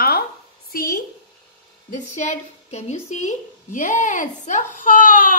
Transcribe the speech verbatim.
Now see this shed. Can you see? Yes, a horse.